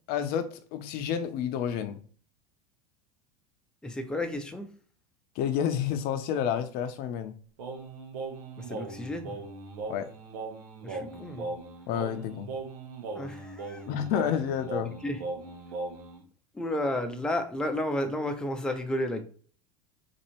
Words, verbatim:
Azote, oxygène ou hydrogène? Et c'est quoi la question? Quel gaz est essentiel à la respiration humaine? Bom, Bah, bom, c'est bom, l'oxygène. bom, Ouais, bom, bom, Je suis con, bom, hein. bom, ouais, ouais, t'es bom, con. bom, bom, bom, Vas-y, à toi. bom, Ok. bom, bom. Oula, là, là, là, on va, là, on va commencer à rigoler, là.